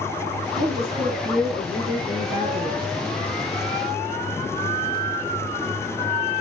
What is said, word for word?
Please escape through a wooden air battery.